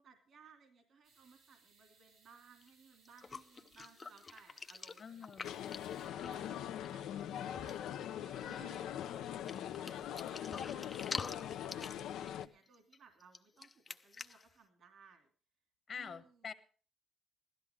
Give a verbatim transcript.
ตัดหญ้าอะไรเงี้ยก็ให้เขามาตัดในบริเวณบ้านให้เงินบ้านให้เงินบ้านก็แล้วแต่อารมณ์โดยที่แบบเราไม่ต้องถูกลอตเตอรี่เราก็ทำได้อ้าวแต่